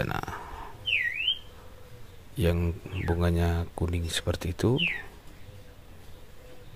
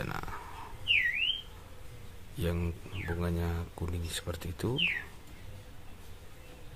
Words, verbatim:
Nah, yang bunganya kuning seperti itu